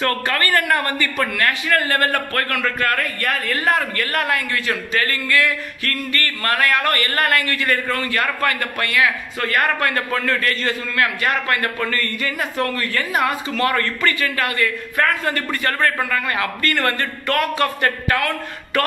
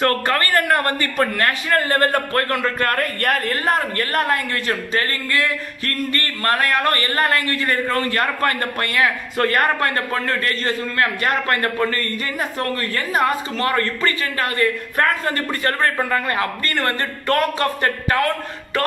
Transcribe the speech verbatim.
तो कविन अन्ना வந்து இப்ப நேஷனல் லெவல்ல போய் கொண்டிருக்காரு. எல்லாரும் எல்லா லாங்குவேஜும் தெலுங்கு, ஹிந்தி, மலையாளம் எல்லா லாங்குவேஜ்ல இருக்கிறவங்க யாரப்பா இந்த பையன், சோ யாரப்பா இந்த பொண்ணு டேஜிஎஸ் மேம், யாரப்பா இந்த பொண்ணு, இது என்ன சாங், என்ன ஆஸ்க் மாரோ இப்படி ட்ரெண்ட் ஆகுது, ஃபேன்ஸ் வந்து இப்படி செலிப்ரேட் பண்றாங்களே அப்படின்னு வந்து டாக் ஆஃப் த டவுன்